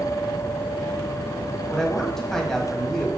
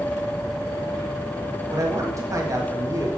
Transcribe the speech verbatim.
What I wanted to find out from you